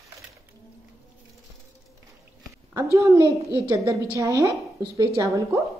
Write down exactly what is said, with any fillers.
अब जो हमने ये चद्दर बिछाया है उस पे चावल को